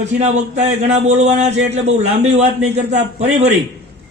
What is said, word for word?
પછીના વક્તાએ ઘણા બોલવાના છે એટલે બહુ લાંબી વાત નહીં કરતા ફરી ફરી